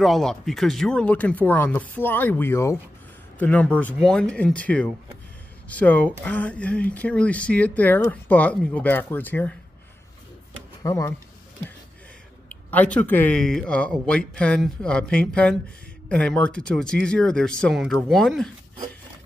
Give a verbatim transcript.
all up because you were looking for on the flywheel the numbers one and two. So uh, you can't really see it there, but let me go backwards here. Come on. I took a, uh, a white pen, uh, paint pen, and I marked it so it's easier. There's cylinder one,